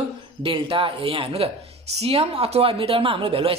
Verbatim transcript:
delta A यहाँ हेर्नु त सीएम अथवा मिटरमा हाम्रो भ्यालु